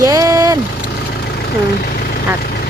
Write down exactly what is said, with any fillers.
เย็นอืมหัก